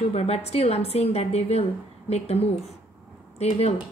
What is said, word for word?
But still I'm saying that they will make the move. They will.